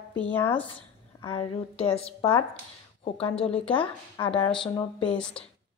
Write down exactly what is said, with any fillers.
পিঁয়াজ আৰু তেজপাত শুকান জলকীয়া আদা ৰচুনৰ পেষ্ট